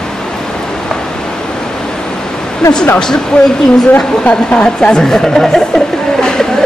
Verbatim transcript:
那是老师规定是要画大张的。